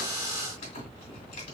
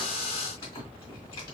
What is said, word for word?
(no speech)